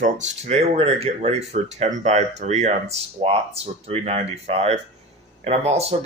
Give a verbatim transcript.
Folks, today we're going to get ready for ten by three on squats with three ninety-five, and I'm also